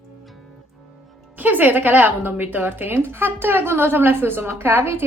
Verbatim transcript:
Képzeljétek el, elmondom, mi történt. Hát tőle gondoltam, lefőzöm a kávét,